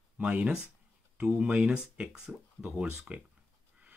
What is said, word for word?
minus two minus x the whole square.